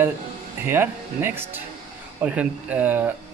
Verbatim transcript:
hair next, or you can uh,